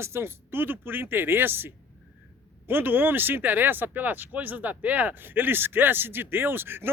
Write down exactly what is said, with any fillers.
Estão tudo por interesse. Quando o homem se interessa pelas coisas da terra, ele esquece de Deus. Não